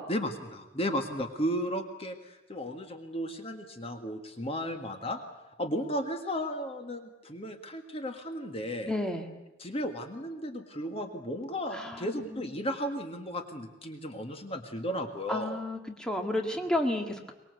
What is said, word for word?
네 맞습니다. 네 맞습니다. 그렇게 좀 어느 정도 시간이 지나고 주말마다 아 뭔가 회사는 분명히 칼퇴를 하는데 네. 집에 왔는데도 불구하고 뭔가 계속 또 일을 하고 있는 것 같은 느낌이 좀 어느 순간 들더라고요. 아 그쵸. 아무래도 신경이 계속 그